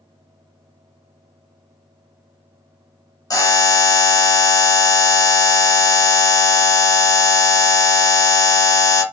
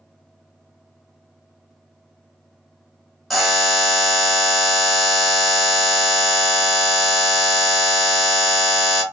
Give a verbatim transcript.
(no speech)